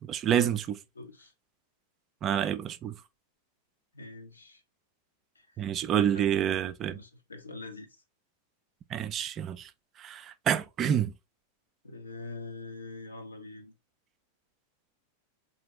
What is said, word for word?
يبقى شو لازم تشوف. لا لا يبقى شوف. ماشي. ماشي قول لي. آه، طيب. ماشي ده سؤال لذيذ. ماشي يلا. آه، يلا بينا.